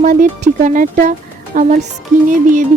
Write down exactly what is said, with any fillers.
আমাদের ঠিকানাটা আমার স্ক্রিনে দিয়ে